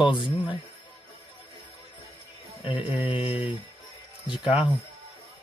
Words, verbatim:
sozinho, né? É, é, de carro.